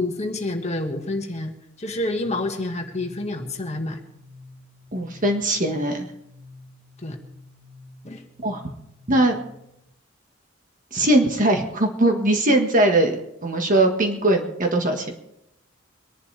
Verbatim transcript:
五分钱，对，五分钱，就是一毛钱还可以分两次来买。五分钱，对，哇，那现在不，你现在的我们说冰棍要多少钱？